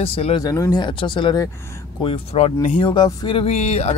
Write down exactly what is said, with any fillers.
Seller genuine है, अच्छा seller है, कोई फ्रॉड नहीं होगा। फिर भी